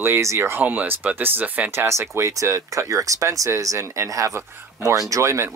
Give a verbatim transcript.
lazy or homeless, but this is a fantastic way to cut your expenses and, and have a more Absolutely. enjoyment